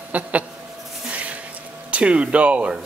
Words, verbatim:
Two dollars.